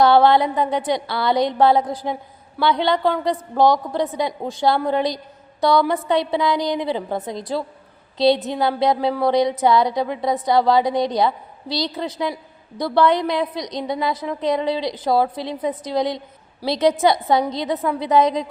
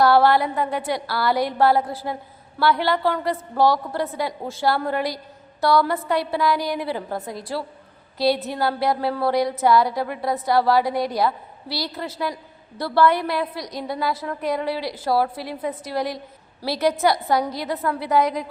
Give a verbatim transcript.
കാവാലം തങ്കച്ചൻ, ആലയിൽ ബാലകൃഷ്ണൻ, മഹിളാ Congress block president Usha Murali, Thomas കൈപ്പനാനി എന്നിവരും പ്രസംഗിച്ചു. K G Nambiar memorial charitable trust award നേടിയ വി കൃഷ്ണൻ, ദുബായ് മേഫിൽ ഇന്റർനാഷണൽ കേരളയുടെ ഷോർട്ട് ഫിലിം ഫെസ്റ്റിവലിൽ മികച്ച സംഗീത സംവിധായക